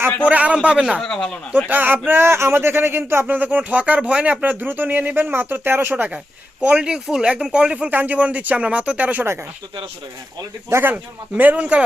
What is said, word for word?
পরে আরাম পাবেন না। তো আপনারা আমাদের এখানে কিন্তু আপনাদের কোনো ঠকার ভয় নেই, আপনারা দ্রুত নিয়ে নেবেন মাত্র তেরোশো টাকায়। কোয়ালিটি ফুল, একদম কোয়ালিটি ফুল কাঞ্জিবরম দিচ্ছি আমরা মাত্র তেরোশো টাকায়। দেখেন মেরুন কালার।